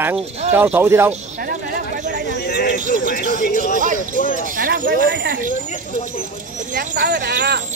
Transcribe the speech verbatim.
Bạn cao thủ thì đâu? Đại Long, Đại Long quay qua đây nè. Đại Long quay qua đây nè. Nhắn tới nè.